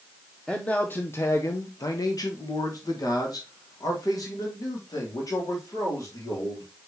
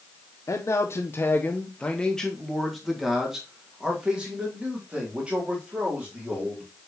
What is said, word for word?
And now, Tintaggon, thine ancient lords the gods are facing a new thing which overthrows the old.